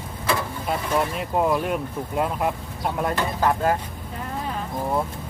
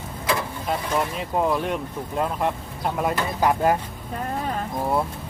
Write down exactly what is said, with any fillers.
ครับตอนนี้ก็เริ่มสุกแล้วนะครับทำอะไรนี่ตัดนะจ้าโอ้